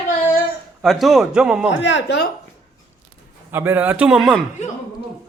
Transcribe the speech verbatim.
હતું જો મમ્મા આ બે હતું મમ્મા